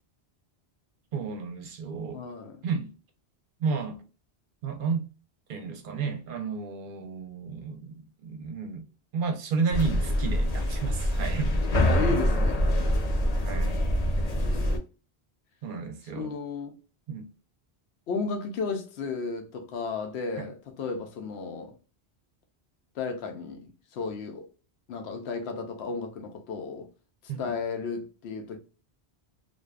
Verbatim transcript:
そうなんですよ。はうんまあ、な、なんていうんですかね。あのーうん、まあ、それなりに好きでやってます。はい。い。ああ、いいですね。はい。そうなんですそよ。の、うん。音楽教室とかで、はい。例えばその、誰かにそういう、なんか歌い方とか音楽のことを伝うん。えるっていうと